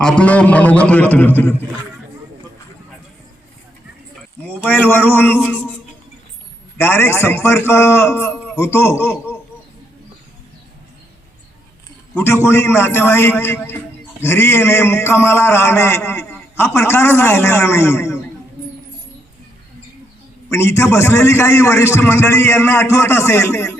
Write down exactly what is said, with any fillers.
आपलं मनोगत व्यक्त करते. मोबाईल वरून डायरेक्ट संपर्क होतो. कुठे कोणी नातेवाईक घरी येणे, मुक्कामाला राहणे हा प्रकारच राहिलेला नाही. पण इथे बसलेली काही वरिष्ठ मंडळी यांना आठवत असेल